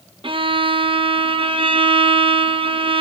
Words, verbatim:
(no speech)